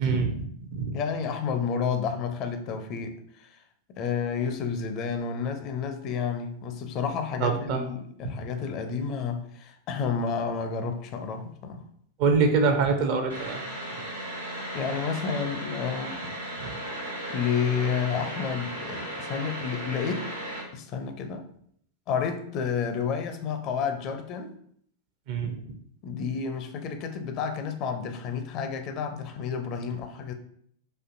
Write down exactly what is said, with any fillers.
إمم. يعني أحمد مراد، أحمد خالد توفيق، آآ يوسف زيدان والناس الناس دي يعني، بس بصراحة الحاجات طب ده ال الحاجات القديمة ما ما جرّبتش أقراها بصراحة. قُل لي كده الحاجات اللي قريتها يعني. يعني مثلًا آآ لأحمد ثانية ل لقيت استنى كده، قريت رواية اسمها قواعد جارتن. إمم. دي مش فاكر الكاتب بتاعها كان اسمه عبد الحميد حاجة كده، عبد الحميد إبراهيم أو حاجة